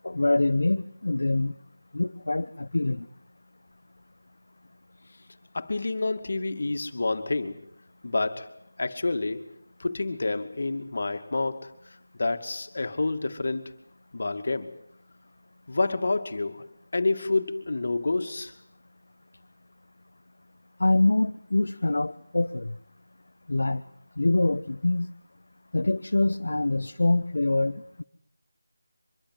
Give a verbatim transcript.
where they make them look quite appealing. Appealing on T V is one thing, but actually putting them in my mouth, that's a whole different ballgame. What about you? Any food no goes? I'm not huge fan of offal, like liver or kidneys. The textures and the strong flavor